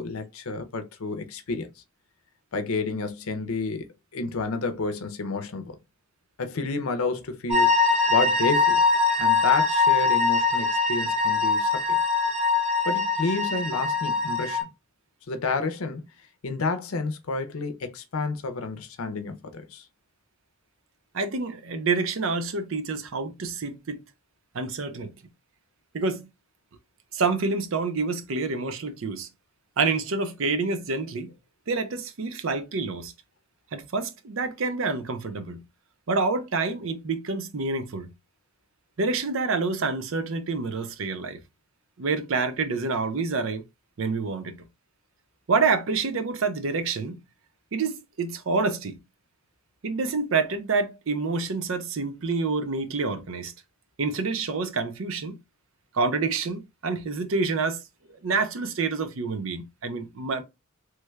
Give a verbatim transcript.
lecture, but through experience, by guiding us gently into another person's emotional world. A film allows to feel what they feel, and that shared emotional experience can be subtle, but it leaves a lasting impression. So the direction, in that sense, quietly expands our understanding of others. I think direction also teaches how to sit with uncertainty because some films don't give us clear emotional cues, and instead of guiding us gently, they let us feel slightly lost. At first, that can be uncomfortable, but over time, it becomes meaningful. Direction that allows uncertainty mirrors real life, where clarity doesn't always arrive when we want it to. What I appreciate about such direction, it is its honesty. It doesn't pretend that emotions are simply or neatly organized. Instead, it shows confusion, contradiction, and hesitation as natural status of human being. I mean, my,